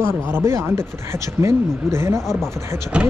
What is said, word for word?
ظهر العربيه عندك فتحات شكمان موجوده هنا، اربع فتحات شكمان